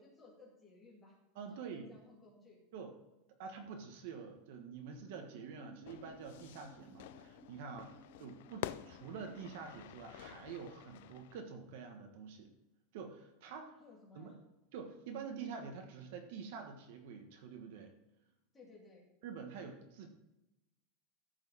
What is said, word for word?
去坐这个捷运吧，嗯，对，这样的交通工具。就啊，它不只是有，就你们是叫捷运啊，其实一般叫地下铁嘛。你看啊，就不除了地下铁之外，还有很多各种各样的东西。就它会有什怎么，么？就一般的地下铁，它只是在地下的铁轨车，对不对？对对对。日本它有自